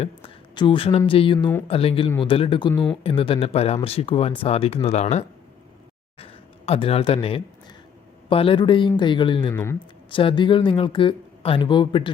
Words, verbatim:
ചൂഷണം ചെയ്യുന്നു അല്ലെങ്കിൽ മുതലെടുക്കുന്നു എന്ന് തന്നെ പരാമർശിക്കുവാൻ സാധിക്കുന്നതാണ്. അതിനാൽ തന്നെ പലരുടെയും കൈകളിൽ നിന്നും ചതികൾ നിങ്ങൾക്ക് അനുഭവപ്പെട്ടിട്ടുണ്ട്